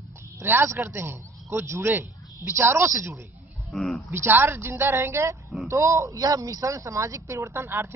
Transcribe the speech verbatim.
प्रयास करते हैं को जुड़े, विचारों से जुड़े। विचार जिंदा रहेंगे तो यह मिशन सामाजिक परिवर्तन, आर्थिक